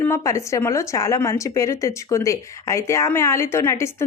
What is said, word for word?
Cinema పరిశ్రమలో చాలా మంచి పేరు తెచ్చుకుంది. అయితే ఆమె ఆలీతో నటిస్తుంది